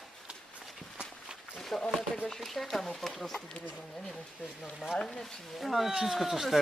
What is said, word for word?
To one tego siusiaka mu po prostu gryzą. Ja nie wiem, czy to jest normalne, czy nie. No ale wszystko co